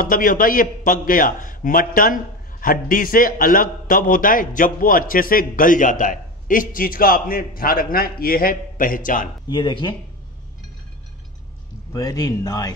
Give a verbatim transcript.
मतलब ये होता है ये पक गया। मटन हड्डी से अलग तब होता है जब वो अच्छे से गल जाता है। इस चीज का आपने ध्यान रखना है, ये है पहचान। ये देखिए, वेरी नाइस।